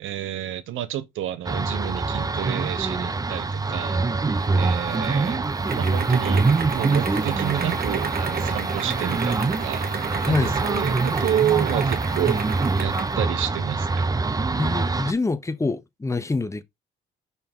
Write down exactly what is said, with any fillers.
えーとまあ、ちょっとあのジムに筋トレしに行ったりとか、えーまあ、本当に目的もなく散歩してみたりとか、なんかそういうことを、まあ、結構やったりしてますね。ジムを結構な頻度で